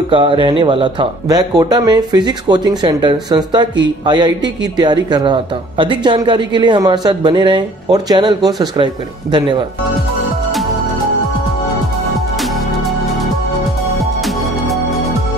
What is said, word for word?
का रहने वाला था। वह कोटा में फिजिक्स कोचिंग सेंटर संस्था की आई आई टी की तैयारी कर रहा था। अधिक जानकारी के लिए हमारे साथ बने रहें और चैनल को सब्सक्राइब करें। धन्यवाद।